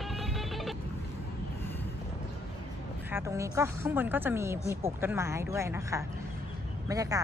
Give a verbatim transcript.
ค่ะตรงนี้ก็ข้างบนก็จะมีมีปลูกต้นไม้ด้วยนะคะบรรยากาศ